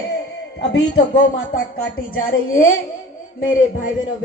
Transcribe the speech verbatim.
अभी तो गौ माता काटी जा रही है। मेरे भाई बहनों